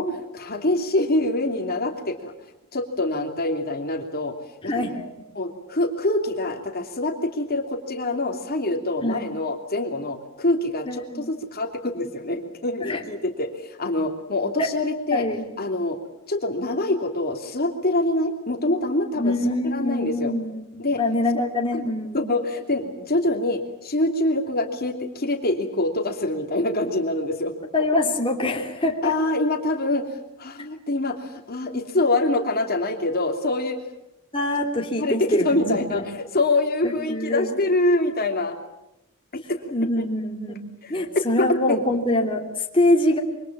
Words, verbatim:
激しい上に長くてちょっと何回みたいになると、はい、もうふ空気がだから座って聞いてるこっち側の左右と前の前後の空気がちょっとずつ変わってくるんですよね、聞いてて。あのもうお年寄りって、はい、あのちょっと長いこと座ってられない、もともとあんま多分座ってられないんですよ。で、まあね、なかなかね、で徐々に集中力が消えて切れていく音がするみたいな感じになるんですよ。わかります、すごく。ああ、今多分、はあって今、あいつ終わるのかなじゃないけど、そういう、さーっと引いてきたみたいな、そういう雰囲気出してるみたいな。それはもう本当にあのステージが